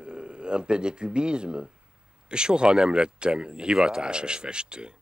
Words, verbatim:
un peu de cubisme. Soha nem lettem hivatásos festő.